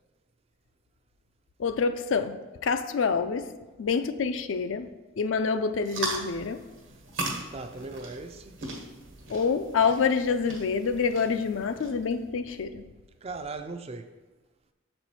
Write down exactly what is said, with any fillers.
Outra opção, Castro Alves, Bento Teixeira e Manuel Botelho de Oliveira. Tá, também não é esse. Ou Álvares de Azevedo, Gregório de Matos e Bento Teixeira. Caralho, não sei.